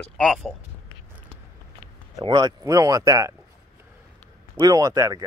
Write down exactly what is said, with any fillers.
It's awful. And we're like, we don't want that. We don't want that again.